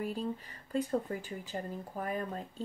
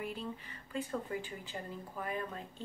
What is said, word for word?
reading, please feel free to reach out and inquire. My